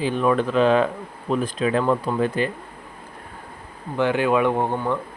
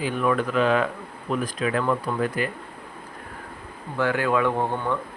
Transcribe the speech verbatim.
ಇಲ್ಲಿ ನೋಡಿದ್ರೆ full stadium ತುಂಬೈತಿ. ಬರ್ರಿ ಒಳಗೆ ಹೋಗಮ್ಮ.